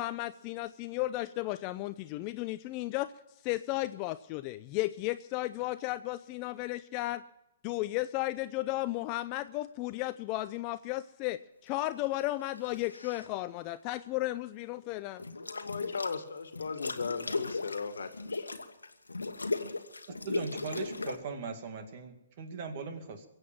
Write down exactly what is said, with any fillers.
محمد سینا سینیور داشته باشم مونتی جون، میدونی چون اینجا سه ساید باز شده، یک یک ساید وا کرد با سینا ولش کرد، دو یه ساید جدا، محمد گفت پوریا تو بازی مافیا، سه چهار دوباره اومد با یک شو خار مادر. تک برو امروز بیرون فعلا. مایک واسش باز می‌ذارم تو سراغتش. اصلا جان چالش کار خانم مسامتین چون دیدم بالا می‌خواست